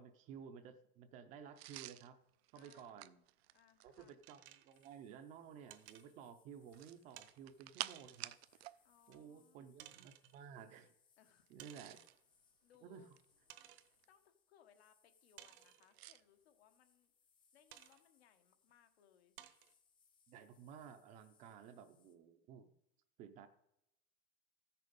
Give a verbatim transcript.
เป็นคิวมันจะมันจะได้รับคิวเลยครับเข้าไปก่อนก็คือไปจองโรงแรมอยู่ด้านนอกเนี่ยโอ้ไปต่อคิวผมไม่ต่อคิวเป็นชั่วโมงครับโอ้คนเยอะมากนี่แหละดูต้องเผื่อเวลาไปกี่วันนะคะเห็นรู้สึกว่ามันได้ยินว่ามันใหญ่มากๆเลยใหญ่มากๆอลังการและแบบโอ้โหตื่นตา